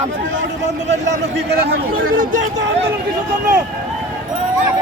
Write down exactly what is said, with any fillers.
বন্ধ করলে আমরা কি করে